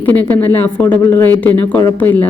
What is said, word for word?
ഇതിനൊക്കെ നല്ല അഫോർഡബിൾ റേറ്റിന് കുഴപ്പമില്ല.